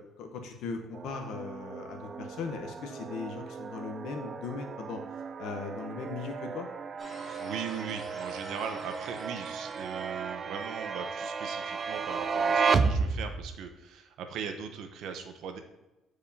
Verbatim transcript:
Quand quand tu te compares, heu, à d'autres personnes, est-ce que c'est des gens qui sont dans le même domaine, enfin dans, heu, dans le même milieu que toi? Oui, oui, oui, en général, après oui, s heu, vraiment, bah, plus spécifiquement par rapport à ce que moi je veux faire parce qu'après il y a d'autres créations trois D